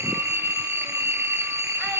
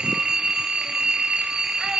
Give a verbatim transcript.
(no speech)